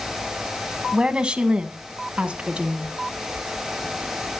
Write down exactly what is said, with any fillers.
Where does she live? asked Virginia.